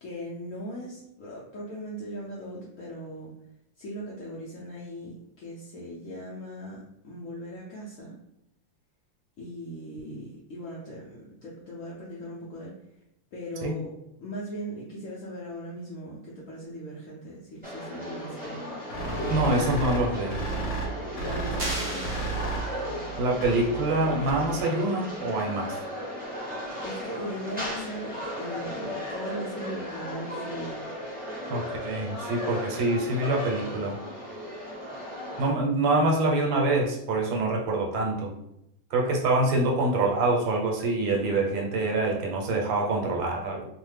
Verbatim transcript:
que no es propiamente young adult, pero sí lo categorizan ahí, que se llama Volver a Casa. Y, y bueno, te, te, te voy a platicar un poco de él, pero sí. Más bien quisiera saber ahora mismo qué te parece Divergente. Si, si no, eso no lo sé. ¿La película nada más hay una o hay más? Ok, sí, porque sí, sí vi la película. No, nada más la vi una vez, por eso no recuerdo tanto. Creo que estaban siendo controlados o algo así, y el Divergente era el que no se dejaba controlar, algo.